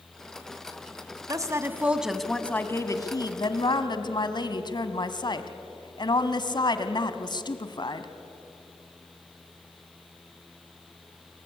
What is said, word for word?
Thus that effulgence whence I gave it heed, then round unto my lady turned my sight, and on this side and that was stupefied.